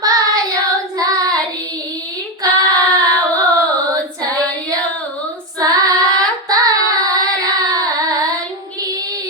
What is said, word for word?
पायौ झारी काओ छायौ सातरंगी